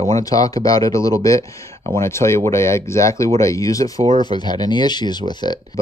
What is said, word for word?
I want to talk about it a little bit. I want to tell you what I exactly what I use it for, if I've had any issues with it. But